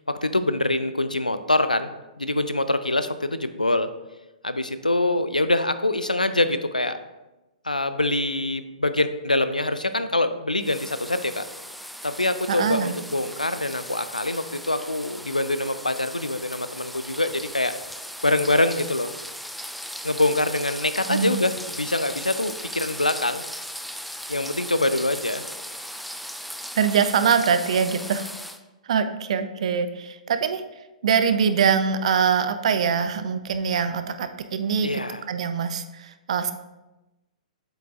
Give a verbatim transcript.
Waktu itu benerin kunci motor kan, jadi kunci motor kilas waktu itu jebol. Habis itu, ya udah aku iseng aja gitu kayak, eee, beli bagian dalamnya, harusnya kan kalau beli ganti satu set ya, Kak. Tapi aku coba Heeh. untuk bongkar dan aku akalin, waktu itu aku dibantuin sama pacarku, dibantuin sama temenku juga, jadi kayak bareng-bareng gitu loh. Ngebongkar dengan nekat aja udah, bisa nggak bisa tuh pikiran belakang, yang penting coba dulu aja. Kerja sama berarti ya gitu. Oke oke. Tapi nih dari bidang, eee, apa ya, mungkin yang otak-atik ini gitu Iya. kan yang Mas, eee